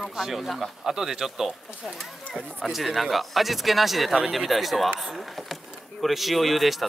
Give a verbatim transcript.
塩とか後でちょっとあっちでなんか味付けなしで食べてみたい人はこれ塩茹でした